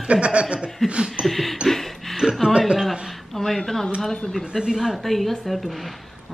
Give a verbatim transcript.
아마 일라라 아마 일단 가서 살았어. 뒤로 때 뒤로 하라. 때 이거 써요 좀.